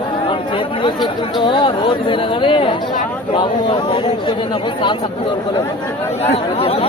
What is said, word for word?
రోజు పోయినా కానీ బాబు బాబు ఎక్కువ సాల్ తక్కువ దొరకలేదు.